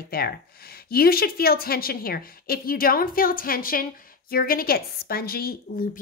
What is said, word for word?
there. You should feel tension here. If you don't feel tension, you're going to get spongy, loopy